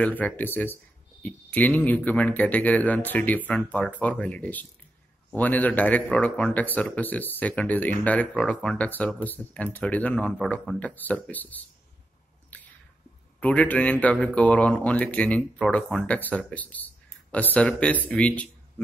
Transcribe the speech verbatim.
practices. Cleaning equipment categorized on three different parts for validation. One is the direct product contact surfaces, second is indirect product contact surfaces, and third is the non-product contact surfaces. Today training topic cover on only cleaning product contact surfaces. A surface which